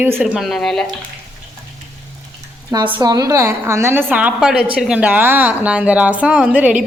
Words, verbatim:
User பண்ண வேலை நான் சொல்கிறேன். அந்தாண்ட சாப்பாடு வச்சுருக்கேன்டா, நான் இந்த ரசம் வந்து ரெடி